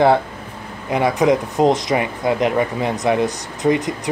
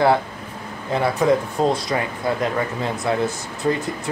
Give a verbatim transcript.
that, and I put it at the full strength that it recommends. That is three.